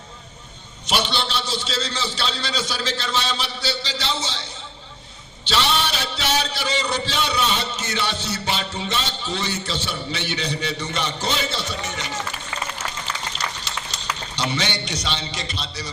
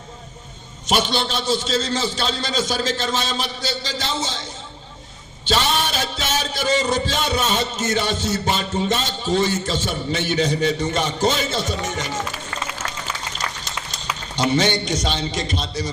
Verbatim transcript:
फसलों का तो उसके भी मैं उसका भी मैंने सर्वे करवाया, मध्य प्रदेश में जाऊँ है। चार हजार करोड़ रुपया राहत की राशि बांटूंगा, कोई कसर नहीं रहने दूंगा, कोई कसर नहीं रहने दूंगा। अब मैं किसान के खाते में